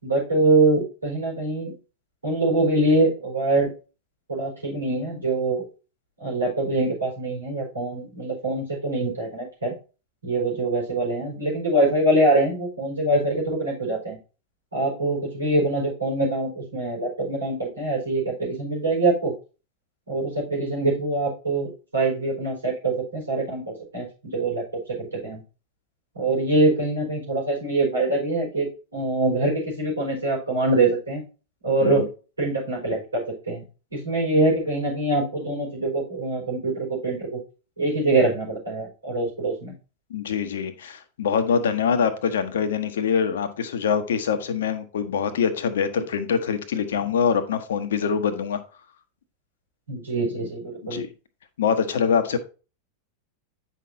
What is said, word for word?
But कहीं न कहीं उन लोगों के लिए वायर्ड थोड़ा ठीक नहीं है जो अ, लैपटॉप जिनके पास नहीं है या फ़ोन मतलब फ़ोन से तो नहीं होता है कनेक्ट खैर, ये वो जो वैसे वाले हैं, लेकिन जो वाईफ़ाई वाले आ रहे हैं वो फ़ोन से वाईफ़ाई के थ्रू कनेक्ट हो जाते हैं। आप कुछ भी अपना जो फ़ोन में काम उसमें लैपटॉप में काम करते हैं, ऐसी ही एक एप्लीकेशन मिल जाएगी आपको और उस एप्लीकेशन के थ्रू आप साइज़ भी अपना सेट कर सकते हैं, सारे काम कर सकते हैं जो लैपटॉप से करते थे हम। और ये कहीं न कहीं थोड़ा-सा इसमें ये फ़ायदा भी है कि अ, घर के किसी भी कोने से आप कमांड दे सकते हैं और प्रिंट अपना कलेक्ट कर सकते हैं। इसमें ये है कि कहीं न कहीं आपको दोनों चीज़ों को अ, कंप्यूटर को, प्रिंटर को एक ही जगह रखना पड़ता है अड़ोस-पड़ोस में। जी, जी। बहुत-बहुत धन्यवाद आपका जानकारी देने के लिए। आपके सुझाव के हिसाब से मैं कोई बहुत ही अच्छा बेहतर प्रिंटर खरीद के लेके आऊँगा और अपना फ़ोन भी ज़रूर बदलूँगा। जी, जी, जी, बिल्कुल। जी, बहुत अच्छा लगा आपसे